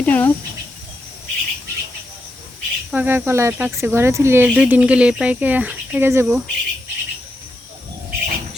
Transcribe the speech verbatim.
পাকা কলায় পাকছে, ঘরে তুলে দুই দিন গেলে পাইকে পেকে যাব।